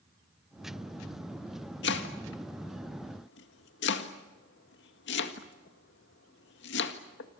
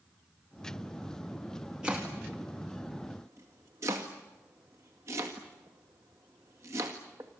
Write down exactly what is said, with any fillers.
(no speech)